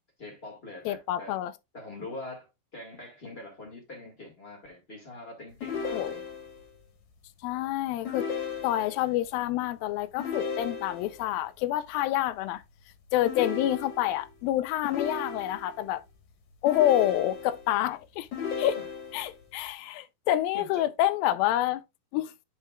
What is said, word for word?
K-pop เลยแต่ K-pop แต่เหรอแต่ผมรู้ว่าแก๊ง Blackpink แต่ละคนนี่เต้นเก่งมากเลยลิซ่าก็เต้นเก่งโอ้โหใช่คือจอยชอบลิซ่ามากตอนแรกก็ฝึกเต้นตามลิซ่าคิดว่าท่ายากแล้วนะเจอเจนนี่เข้าไปอ่ะดูท่าไม่ยากเลยนะคะแต่แบบโอ้โหเกือบตายเจนนี่คือเต้นแบบว่า